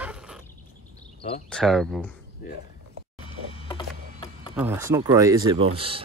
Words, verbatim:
Huh? Terrible. Yeah. Oh, it's not great, is it, boss?